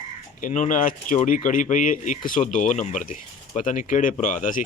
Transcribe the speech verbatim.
इन्होंने आ चौड़ी कड़ी पई है एक सौ दो नंबर से, पता नहीं किहड़े भरा दा सी।